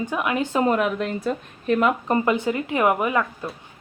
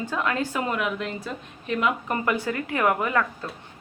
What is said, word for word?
Inch आणि समोर अर्धा इंच हे माप कंपल्सरी ठेवावं लागतं.